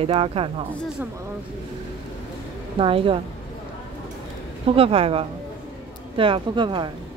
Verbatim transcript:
给大家看哈。这是什么东西？哪一个？扑克牌吧。对啊，扑克牌。